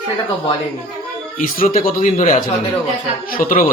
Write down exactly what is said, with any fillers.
সেটা তো বলেনি। ইসরোতে কতদিন ধরে আছেন? সতেরো বছর। সতেরো বছর।